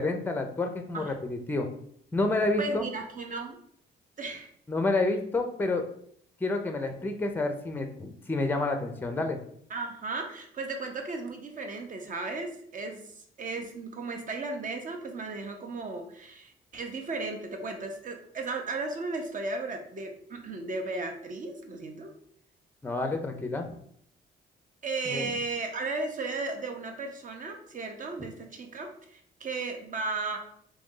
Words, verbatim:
al actual que es como Ah, repetitivo. No me la he pues visto, mira que no. no me la he visto, pero quiero que me la expliques a ver si me, si me llama la atención. Dale. Ajá, pues te cuento que es muy diferente, ¿sabes? Es, es como es tailandesa, pues maneja como, es diferente, te cuento. Es, es, es- habla sobre la historia de, Bra- de, de Beatriz, lo siento. No, dale, tranquila. Eh, Eh, habla de la historia de, de una persona, ¿cierto? De esta chica que va